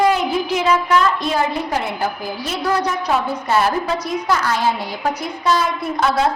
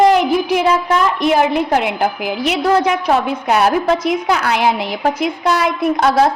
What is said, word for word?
एड्यूटेरा का yearly current affair, ये दो हज़ार चौबीस का है, अभी पच्चीस का आया नहीं है। पच्चीस का आई थिंक अगस्त